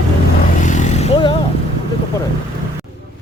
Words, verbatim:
뭐야? 근데 똑바로 해.